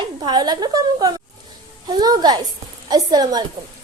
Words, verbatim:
ভালো লাগলে কমেন্ট করুন। হ্যালো গাইস, আসসালামু আলাইকুম।